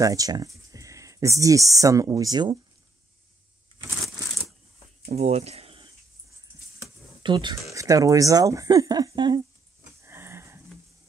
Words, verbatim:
дача. Здесь санузел. Вот. Тут второй зал.